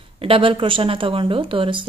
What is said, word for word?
Double ಕ್ರೋಶನ ತಗೊಂಡು ತೋರಿಸ್ತೀನಿ.